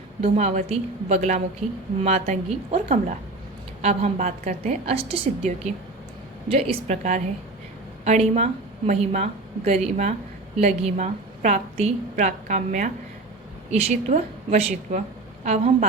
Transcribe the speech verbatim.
धूमावती, बगलामुखी, मातंगी और कमला। अब हम बात करते हैं अष्ट सिद्धियों की, जो इस प्रकार है। अणिमा, महिमा, गरिमा, लघिमा, प्राप्ति, प्राकाम्या, ईशित्व, वशित्व। अब हम